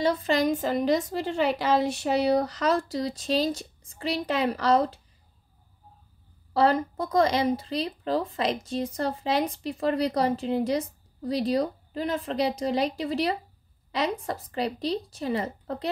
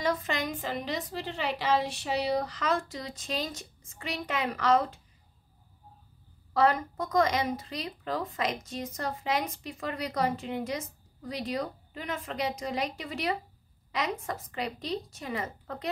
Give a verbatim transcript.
Hello friends, in this video right now I will show you how to change screen time out on Poco M three Pro five G. So friends, before we continue this video, do not forget to like the video and subscribe the channel. Okay.